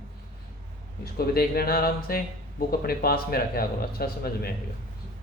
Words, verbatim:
इसको भी देख लेना आराम से, बुक अपने पास में रखा करो, अच्छा समझ में आएगा।